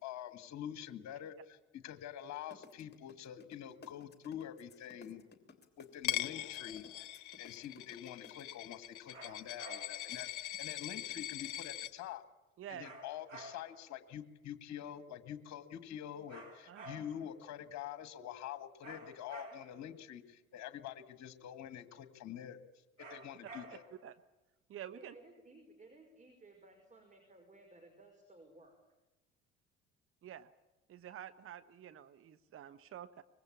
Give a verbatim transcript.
um, solution better, because that allows people to, you know, go through everything within the link tree and see what they want to click on once they click on that. And that, and that link tree can be put at the top. Yeah. And then all the sites like Ukio, like Ukio and uh-huh. You or Credit Goddess or Waha will put in, they can all go in the link tree, and everybody can just go in and click from there if they want to do that. do that. Yeah, we can. It is, easy, it is easier, but I just want to make her aware that it does still work. Yeah, it's a hard, hard, you know, it's um, shortcut.